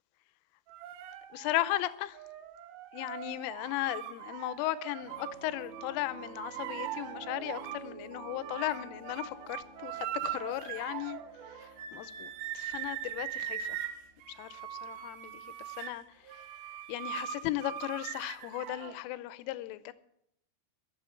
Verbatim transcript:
بصراحة لأ، يعني م أنا الموضوع كان أكتر طالع من عصبيتي ومشاعري أكتر من إنه هو طالع من إن أنا فكّرت وخدت قرار يعني مضبوط، فأنا دلوقتي خايفة، مش عارفة بصراحة أعمل إيه، بس أنا يعني حسّيت إن ده القرار الصح وهو ده الحاجة الوحيدة اللي جات